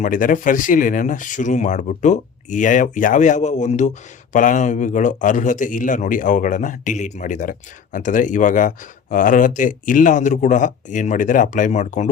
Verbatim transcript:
ಮಾಡಿದ್ದಾರೆ. ಪರಿಶೀಲನೆಯನ್ನು ಶುರು ಮಾಡಿಬಿಟ್ಟು ಯಾವ ಯಾವ್ಯಾವ ಒಂದು ಫಲಾನುಭವಿಗಳು ಅರ್ಹತೆ ಇಲ್ಲ ನೋಡಿ ಅವುಗಳನ್ನು ಡಿಲೀಟ್ ಮಾಡಿದ್ದಾರೆ. ಅಂತಂದರೆ ಇವಾಗ ಅರ್ಹತೆ ಇಲ್ಲ ಅಂದರೂ ಕೂಡ ಏನು ಮಾಡಿದ್ದಾರೆ, ಅಪ್ಲೈ ಮಾಡಿಕೊಂಡು